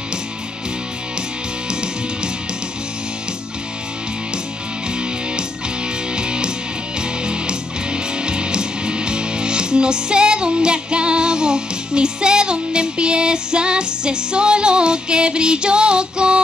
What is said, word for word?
No sé dónde acabo, ni sé dónde empieza, sé solo que brilló con